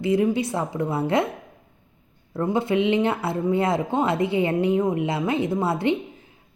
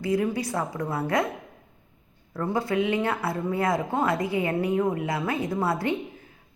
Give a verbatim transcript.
விரும்பி சாப்பிடுவாங்க. ரொம்ப ஃபில்லிங்காக அருமையாக இருக்கும். அதிக எண்ணெயும் இல்லாமல் இது மாதிரி